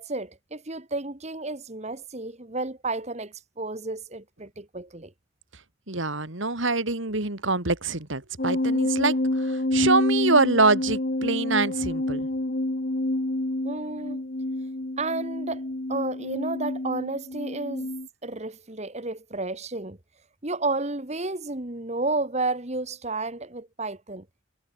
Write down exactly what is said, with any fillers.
That's it. If your thinking is messy, well, Python exposes it pretty quickly. Yeah, no hiding behind complex syntax. Python is like, show me your logic, plain and simple. Mm, and uh, you know that honesty is refre- refreshing. You always know where you stand with Python.